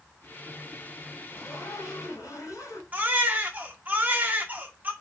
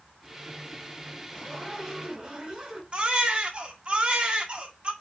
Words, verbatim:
(no speech)